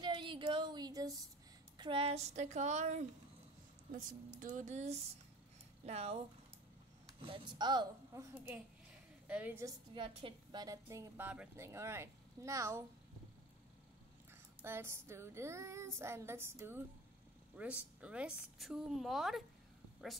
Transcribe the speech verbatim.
There you go, we just crashed the car. Let's do this now. Let's, oh, okay. Uh, we just got hit by that thing, Barbara thing. Alright, now let's do this and let's do rest, rest two mod. Rest